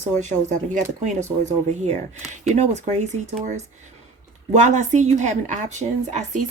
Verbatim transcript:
Swords shows up, and you got the Queen of Swords over here. You know what's crazy, Taurus? While I see you having options, I see